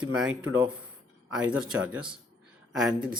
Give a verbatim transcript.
the magnitude of either charges and the